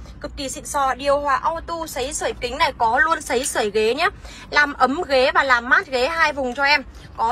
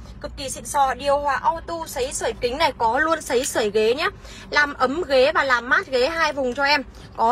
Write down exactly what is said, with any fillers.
Cực kỳ xịn sò, điều hòa auto, sấy sưởi kính này, có luôn sấy sưởi ghế nhá. Làm ấm ghế và làm mát ghế hai vùng cho em. Có